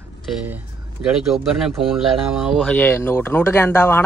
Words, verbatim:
ਤੇ ਜਿਹੜੇ ਜੋਬਰ ਨੇ ਫੋਨ ਲੈਣਾ ਵਾ ਉਹ ਹਜੇ ਨੋਟ ਨੋਟ ਕਹਿੰਦਾ ਵਾ।